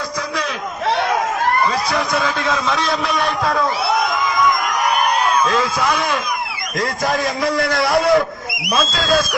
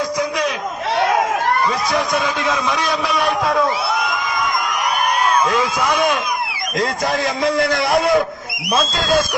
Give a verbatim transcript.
విశ్వేశ్వర రెడ్డి గారు మరీ ఎమ్మెల్యే అవుతారు. ఈసారి ఈసారి ఎమ్మెల్యేగా కాదు మంత్రి